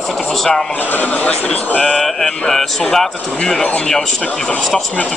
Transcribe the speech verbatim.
te verzamelen uh, en uh, soldaten te huren om jouw stukje van de stadsmuur te